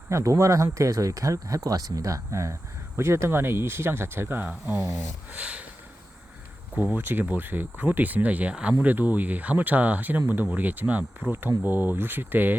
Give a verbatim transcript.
그냥 노멀한 상태에서 이렇게 할 것 같습니다. 예. 어찌됐든 간에 이 시장 자체가 어 고지게 볼 수, 그런 것도 있습니다. 이제 아무래도 이게 화물차 하시는 분도 모르겠지만 보통 뭐 육십 대